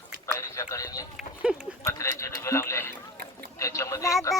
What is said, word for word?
पायरीच्या कडेने पत्र्याचे डबे लावले आहेत, त्याच्यामध्ये